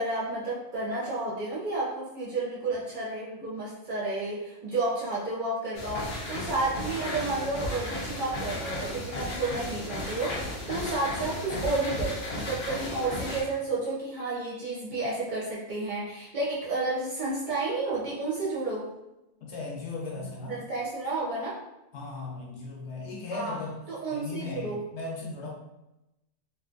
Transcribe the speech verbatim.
अगर आप मतलब करना चाहते हो ना कि आपको फ्यूचर बिल्कुल अच्छा रहे, बिल्कुल मस्त सा रहे, जो आप चाहते हो वो आप कर पाओ, तो साथ ही अगर मान लो टीचिंग आप कर रहे हो, टीचिंग आप छोड़ना नहीं चाहते हो, तो साथ साथ कुछ और भी करो। मतलब कहीं और से भी ऐसा सोचो कि हाँ ये चीज़ भी ऐसे कर सकते हैं। लाइक एक अ, संस्थाएं नहीं होती, उनसे जुड़ो। अच्छा, एनजीओ वगैरह से ना? संस्थाएं सुना होगा ना। हाँ हाँ, एनजीओ में एक है हाँ, मतलब, तो दिल्ली उनसे में है जुड़ो। एक, मैं उनसे जुड़ा हूँ।